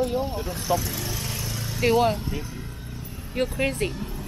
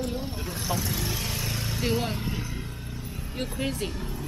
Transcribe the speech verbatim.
They don't stop. They won't. You're crazy.